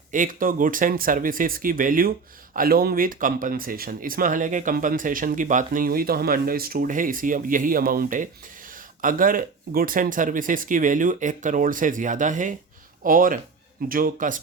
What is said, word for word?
एक तो goods and services की वैल्यू अलोंग विथ कंपनसेशन, इसमें हालांकि कंपनसेशन की बात नहीं हुई तो हम अंडरस्टूड है इसी यही अमाउंट है। अगर गुड्स एंड सर्विसेज की वैल्यू एक करोड़ से ज़्यादा है और जो कस्ट